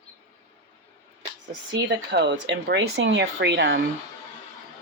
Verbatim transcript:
So see the codes, embracing your freedom.